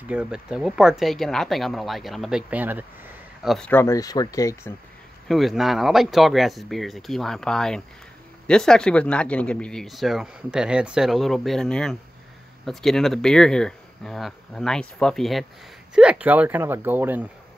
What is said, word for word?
Go, but uh, we'll partake in it. I think I'm gonna like it. I'm a big fan of the, of strawberry shortcakes, and who is not? I like Tallgrass's beers, the key lime pie, and this actually was not getting good reviews. So let that head set a little bit in there, and let's get into the beer here. Uh, a nice fluffy head. See that color, kind of a golden